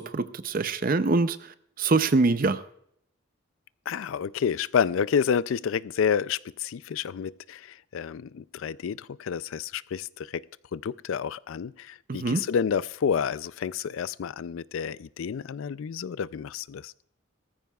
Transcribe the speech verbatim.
Produkte zu erstellen und Social Media. Ah, okay, spannend. Okay, ist ja natürlich direkt sehr spezifisch, auch mit, ähm, drei D-Drucker. Das heißt, du sprichst direkt Produkte auch an. Wie gehst du Mhm. denn da vor? Also, fängst du erst mal an mit der Ideenanalyse oder wie machst du das?